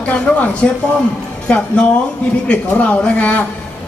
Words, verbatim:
การระหว่างเชฟป้อมกับน้องพีพีกฤษของเรานะคะ